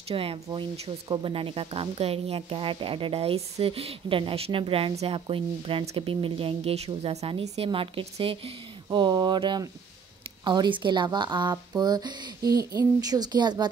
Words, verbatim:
जो हैं वो इन शूज़ को बनाने का काम कर रही हैं। कैट, एडिडास इंटरनेशनल ब्रांड्स हैं, आपको इन ब्रांड्स के भी मिल जाएंगे शूज़ आसानी से मार्केट से। और और इसके अलावा आप इन शूज़ की बात